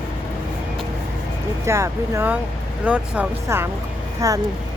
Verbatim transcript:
นี่จ้าพี่น้องรถสองสามคัน